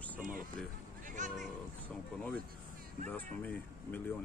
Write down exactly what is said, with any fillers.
Što malo prije, uh, samo ponoviti da smo mi milion